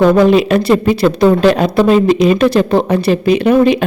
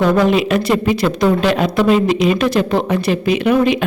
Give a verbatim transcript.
మమ్మల్ని అని చెప్పి చెప్తూ ఉంటే అర్థమైంది, ఏంటో చెప్పు అని చెప్పి రౌడీ